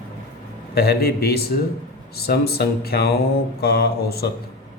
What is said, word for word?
पहले बीस सम संख्याओं का औसत